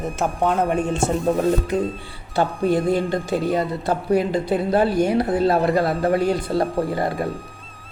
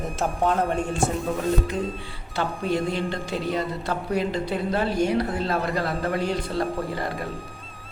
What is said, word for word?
தப்பான வழிகள் செல்பவர்களுக்கு தப்பு எது என்று தெரியாது. தப்பு என்று தெரிந்தால் ஏன் அதில் அவர்கள் அந்த வழியில் செல்லப் போகிறார்கள்?